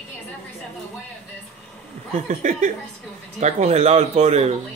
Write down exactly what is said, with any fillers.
Está congelado el pobre.